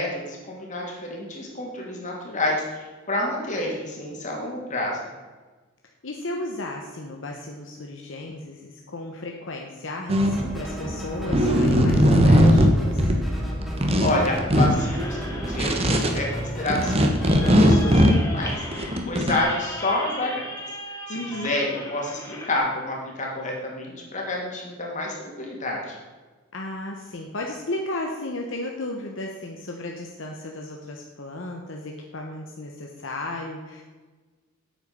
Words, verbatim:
regras, combinar diferentes controles naturais para manter a eficiência a longo prazo. E se eu usasse no Bacillus thuringiensis com frequência, há risco das pessoas ficarem mais alérgicas? Olha, bacilos cruzeiros é considerado seguro para pessoas com animais, pois agem só nas lagartas. Se Uhum. quiser, eu posso explicar como aplicar corretamente para garantir ainda mais tranquilidade. Ah, sim. Pode explicar, sim. Eu tenho dúvidas, sim, sobre a distância das outras plantas, equipamentos necessários.